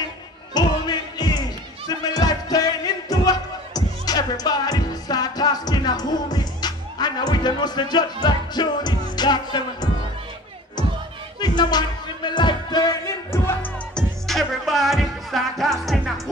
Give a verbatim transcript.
Booming in, see my life turn into a. Everybody start asking a who me. And now we can know the judge like Jody. Ask them. Think no man see my life turn into a. Everybody start asking a who.